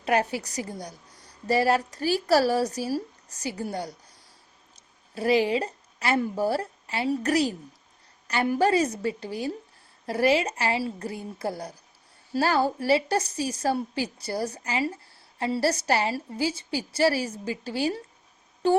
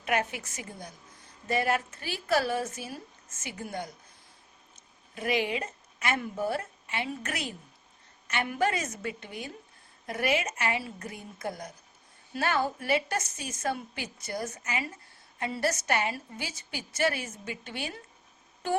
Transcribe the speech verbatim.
traffic signal. There are three colors in signal: red, amber and green. Amber is between red and green color. Now let us see some pictures and understand which picture is between two